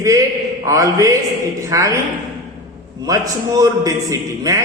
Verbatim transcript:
always it having much more density.